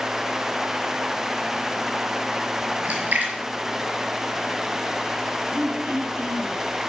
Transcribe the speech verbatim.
(no speech)